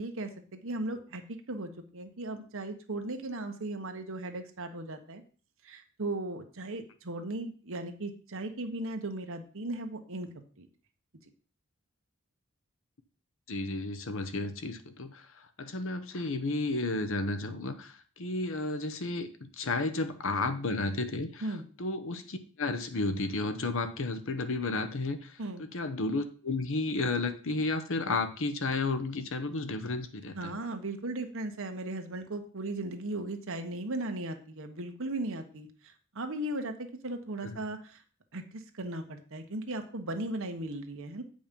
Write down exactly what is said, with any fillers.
ये कह सकते हैं कि हम लोग एडिक्ट हो चुके हैं कि अब चाय छोड़ने के नाम से ही हमारे जो हेडेक स्टार्ट हो जाता है। तो चाय छोड़नी यानी कि चाय के बिना जो मेरा दिन है वो इनकम्प्लीट है। जी। जी, जी, जी, समझ गया इस चीज़ को तो। अच्छा मैं आपसे ये भी अ, जानना चाहूँगा कि अ, जैसे चाय जब आप बनाते थे, हुँ, तो उसकी क्या रेसिपी होती थी? और जब आपके हस्बैंड अभी बनाते हैं, हुँ। तो क्या दोनों सेम ही अ, लगती है या फिर आपकी चाय और उनकी चाय में कुछ डिफ़रेंस भी रहता है? हाँ, बिल्कुल डिफ़रेंस है। मेरे हस्बैंड को पूरी ज़िंदगी हो गई चाय नहीं बनानी आती है, बिल्कुल भी नहीं आती। अब ये हो जाता है कि चलो थोड़ा-सा एडजस्ट करना पड़ता है क्योंकि आपको बनी-बनाई मिल रही है, है ना?